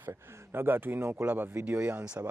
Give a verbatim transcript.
naga tulina okulaba video ya Nsaba